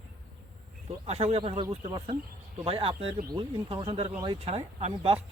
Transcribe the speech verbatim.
তো আশা করি আপনারা সবাই বুঝতে পারছেন। তো ভাই আপনাদেরকে ভুল ইনফরমেশন দেওয়ার কোনো আমার ইচ্ছা নাই, আমি বাস